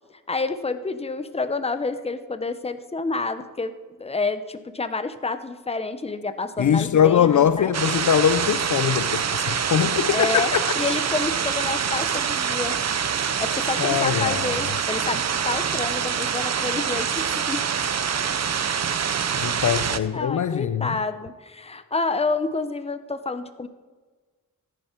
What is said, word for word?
Aí ele foi pedir o estrogonofe, ele disse que ele ficou decepcionado, porque, é, tipo, tinha vários pratos diferentes, ele via passando E nas mesas e estrogonofe, tal. você tá logo com fome depois que você come. É, e ele come estrogonofe quase todo dia. É porque só que ele sabe Ai, fazer, ai. ele sabe fritar o frango, então funciona daquele jeito. Tá, aí eu Ah, imagino. coitado. Ah, eu, inclusive, eu tô falando de comida.